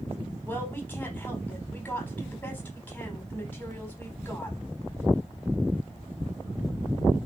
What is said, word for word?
Well, we can't help it. We got to do the best we can with the materials we've got.